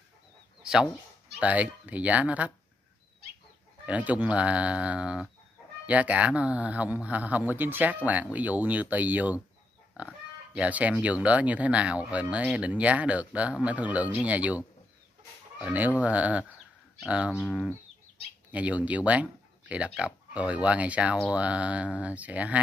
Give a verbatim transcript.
xấu, tệ thì giá nó thấp. Thì nói chung là giá cả nó không không có chính xác các bạn. Ví dụ như tùy giường, đó, giờ xem giường đó như thế nào rồi mới định giá được, đó mới thương lượng với nhà vườn. Rồi nếu uh, uh, nhà vườn chịu bán thì đặt cọc, rồi qua ngày sau uh, sẽ hái